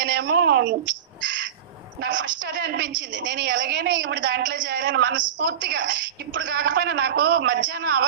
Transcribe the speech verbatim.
నేనేమో నాకు ఫస్ట్ అదే అనిపించింది, నేను ఎలాగైనా ఇప్పుడు దాంట్లో చేయాలని మనస్ఫూర్తిగా, ఇప్పుడు కాకపోయినా నాకు మధ్యాహ్నం